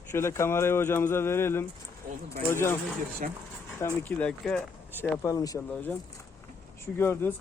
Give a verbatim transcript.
Şöyle kamerayı hocamıza verelim. Oğlum ben hocam gireceğim. Tam iki dakika şey yapalım inşallah hocam. Şu gördüğünüz